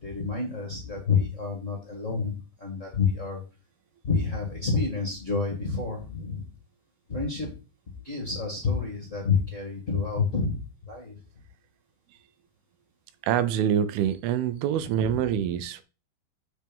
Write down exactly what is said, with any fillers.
They remind us that we are not alone and that we are we have experienced joy before. Friendship gives us stories that we carry throughout life. Absolutely. And those memories